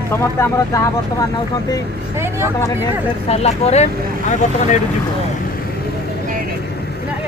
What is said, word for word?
समस्ते आमर जहाँ बर्तमान नौ बर्तमान नेट सारा आम बर्तमान ये जीव